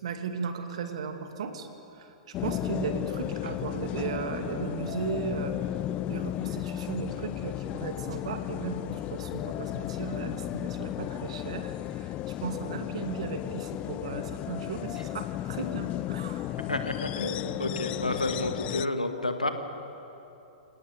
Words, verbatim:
maghrébine encore très euh, importante. Je pense qu'il y a des trucs à voir. Il y a des, euh, il y a des musées, euh, des reconstitutions de trucs euh, qui vont être sympas. Et même de toute façon, on va se le dire, la destination n'est pas très chère. Je pense en Airbnb avec ici pour euh, certains jours et ce sera très bien. Ok, bah, ça je m'en doute, n'en doute pas.